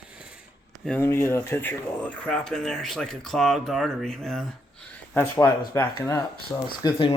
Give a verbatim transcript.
Yeah, let me get a picture of all the crap in there. It's like a clogged artery, man. That's why it was backing up. So it's a good thing